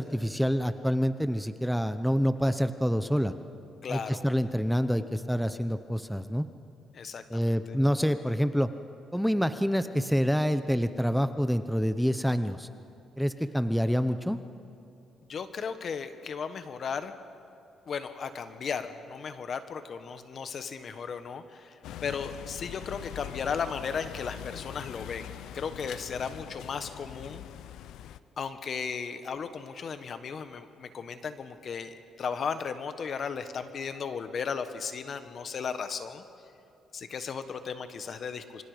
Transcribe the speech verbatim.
artificial actualmente ni siquiera no no puede hacer todo sola. Hay que Claro. estarla entrenando, hay que estar haciendo cosas, ¿no? Eh, Exactamente. no sé, por ejemplo, ¿cómo imaginas que será el teletrabajo dentro de diez años? ¿Crees que cambiaría mucho? Yo creo que que va a mejorar, bueno, a cambiar, no mejorar porque no no sé si mejore o no, pero sí yo creo que cambiará la manera en que las personas lo ven. Creo que será mucho más común, aunque hablo con muchos de mis amigos y me me comentan como que trabajaban remoto y ahora le están pidiendo volver a la oficina, no sé la razón, así que ese es otro tema quizás de discusión.